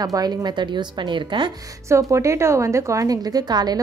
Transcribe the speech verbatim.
Boiling method use பண்ணியிருக்கேன். So potato வந்து குழந்தைங்களுக்கு காலையில்